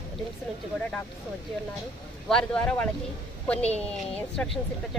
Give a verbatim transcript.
RIMS నుంచి కూడా doctors వచ్చి ఉన్నారు. వారి ద్వారా వాళ్ళకి కొన్ని ఇన్స్ట్రక్షన్స్ ఇప్పించడం